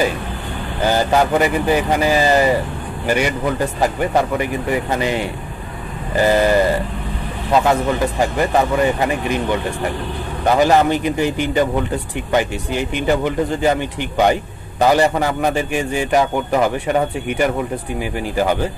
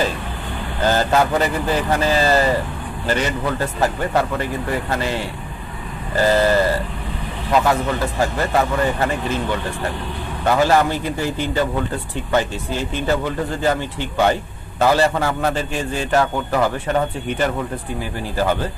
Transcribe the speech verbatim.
তারপরে কিন্তু এখানে রেড ভোল্টেজ থাকবে, তারপরে কিন্তু এখানে ফোকাস ভোল্টেজ থাকবে, তারপরে এখানে গ্রিন ভোল্টেজ থাকবে। তাহলে আমি কিন্তু এই তিনটা ভোল্টেজ ঠিক পাইতেছি। এই তিনটা ভোল্টেজ যদি আমি ঠিক পাই তাহলে এখন আপনাদেরকে যেটা করতে হবে সেটা হচ্ছে হিটার ভোল্টেজটি মেপে নিতে হবে।